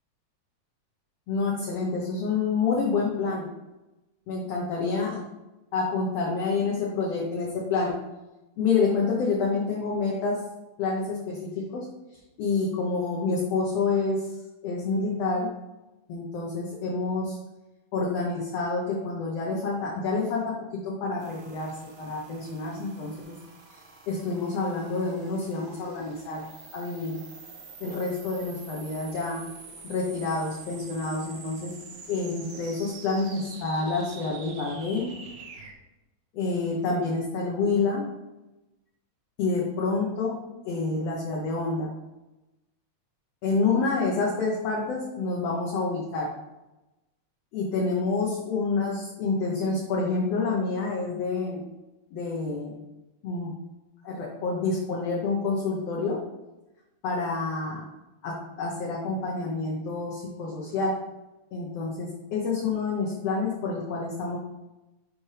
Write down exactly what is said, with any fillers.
No, excelente, eso es un muy buen plan. Me encantaría apuntarme ahí en ese proyecto, en ese plan. Mire, le cuento que yo también tengo metas, planes específicos y como mi esposo es, es militar, entonces hemos organizado que cuando ya le falta, ya le falta poquito para retirarse, para pensionarse, entonces estuvimos hablando de dónde nos íbamos a organizar a vivir el resto de nuestra vida ya retirados, pensionados. Entonces, entre esos planes está la ciudad de Ibagué, eh, también está el Huila y de pronto eh, la ciudad de Honda. En una de esas tres partes nos vamos a ubicar y tenemos unas intenciones, por ejemplo, la mía es de, de mm, por disponer de un consultorio para a, hacer acompañamiento psicosocial. Entonces, ese es uno de mis planes por el cual estamos